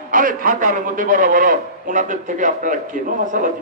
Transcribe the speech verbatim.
আরে ঢাকার মধ্যে বড় বড় ওনাদের থেকে আপনারা কেন মশালা